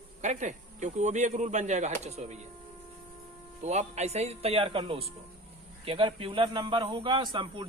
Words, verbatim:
Correct है, क्योंकि वो भी एक रूल बन जाएगा हद सौ भैया। तो आप ऐसा ही तैयार कर लो उसको कि अगर प्यूलर नंबर होगा संपूर्ण